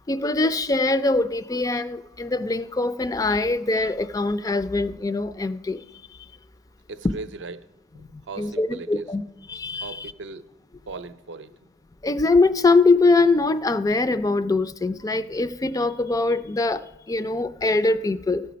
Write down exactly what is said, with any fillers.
People just share the O T P, and in the blink of an eye, their account has been, you know, empty. It's crazy, right? How simple it is, Exactly. how people fall in for it. Exactly, but some people are not aware about those things. Like if we talk about the, you know, elder people.